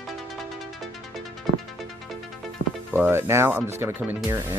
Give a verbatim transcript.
But now I'm just going to come in here